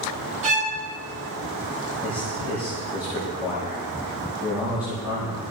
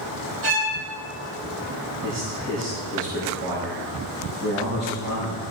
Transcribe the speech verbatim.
It's, it's district water. You're almost upon